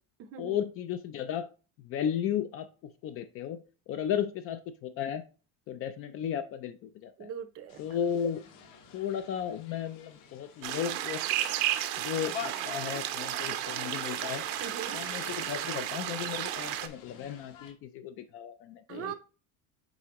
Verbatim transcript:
हुँ, और चीज़ों से ज़्यादा वैल्यू आप उसको देते हो और अगर उसके साथ कुछ होता है, तो डेफ़िनेटली आपका दिल टूट जाता है। दूट हाँ, तो थोड़ा-सा मैं मतलब बहुत लो कॉस्ट जो आता है फ़ोन जो जो मुझे मिलता है, हुँ, हुँ। मैं उसी को प्रेफ़र करता हूँ क्योंकि मेरे को काम से मतलब है, ना कि किसी को दिखावा करने से हाँ,